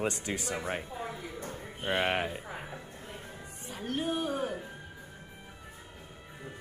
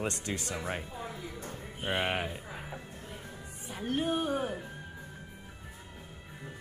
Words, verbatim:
Let's do some, right? Right. Salud.